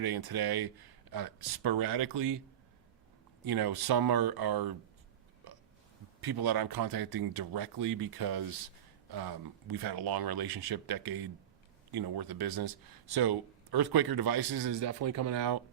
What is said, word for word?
and today, uh, sporadically, you know, some are, are people that I'm contacting directly because um, we've had a long relationship, decade, you know, worth of business. So Earthquaker Devices is definitely coming out.